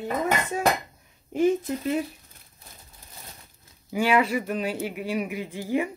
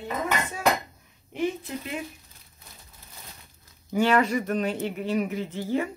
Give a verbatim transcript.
И теперь неожиданный ингредиент.